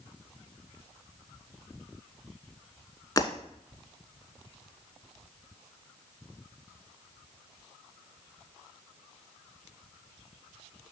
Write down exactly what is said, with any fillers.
(no speech)